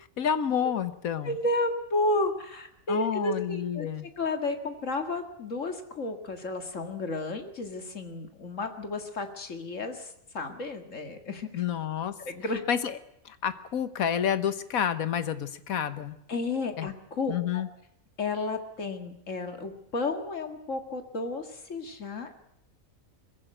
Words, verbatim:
Ele amou, então. Ele amou. E e assim, eu Olha. tinha que ir lá, daí comprava duas cucas, elas são grandes, assim, uma, duas fatias, sabe, é é Nossa, gran mas, eh, a cuca ela é adocicada, é mais adocicada? É, a É. cuca, Uhum. ela tem ela o pão é um pouco doce já